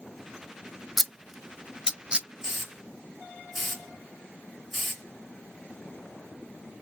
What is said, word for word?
(no speech)